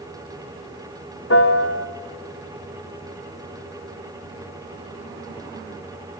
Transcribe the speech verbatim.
(no speech)